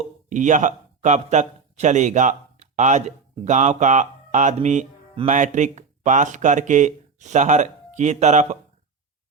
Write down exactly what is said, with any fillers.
यह कब तक चलेगा? आज गांव का आदमी मैट्रिक पास करके शहर की तरफ